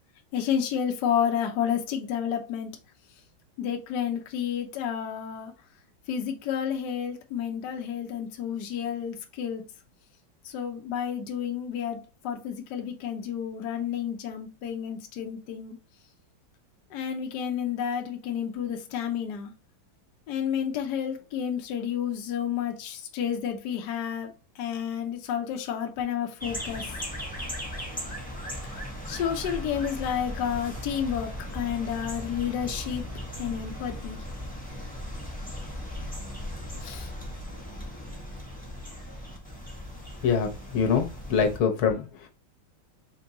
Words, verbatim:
essential for uh, holistic development. They can create uh, physical health, mental health, and social skills. So by doing, we are for physical we can do running, jumping, and strengthening, and we can in that we can improve the stamina. And mental health games reduce so much stress that we have, and it's also sharpen our focus. Social games like uh, teamwork and uh, leadership and empathy. Yeah, you know, like uh, from